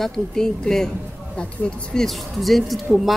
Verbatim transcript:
Tout est clair. La trouvé tout de suite, tu une petite pommade.